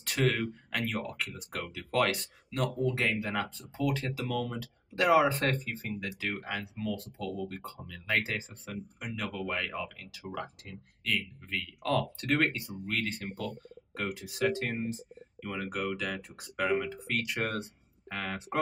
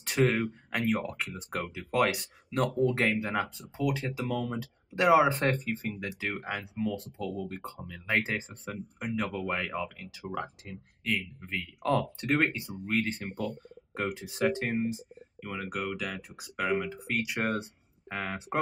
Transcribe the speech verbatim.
two and your Oculus Go device. Not all games and apps support it at the moment, but there are a fair few things that do, and more support will be coming later. So it's an, another way of interacting in V R. To do it, it's really simple. Go to settings, you want to go down to experimental features, and scroll